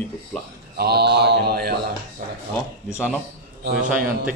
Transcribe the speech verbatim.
need to plug. Oh, yeah lah. Oh, this one no. So this one you want to take.